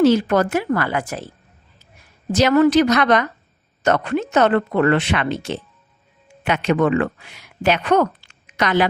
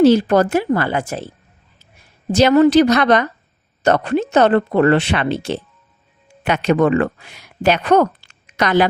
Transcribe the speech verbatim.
নীলপদ্মের মালা চাই। যেমনটি ভাবা তখনই তলব করল স্বামীকে। তাকে বলল, দেখো কাল